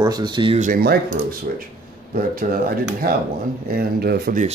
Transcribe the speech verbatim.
Of course, is to use a micro switch, but uh, I didn't have one, and uh, for the